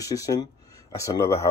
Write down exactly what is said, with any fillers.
That's another house.